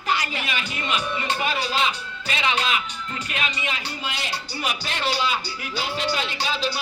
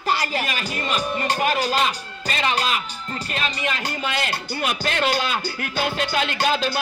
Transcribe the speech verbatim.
batalha. Minha rima não parou lá, pera lá, porque a minha rima é uma pérola. Então cê tá ligado, mano.